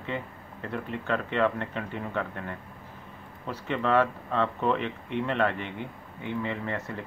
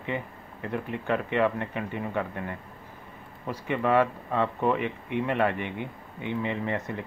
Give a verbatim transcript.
Okay, इधर click करके आपने कंटिन्यू कर देना है। उसके बाद आपको एक ईमेल आ जाएगी, ईमेल में ऐसे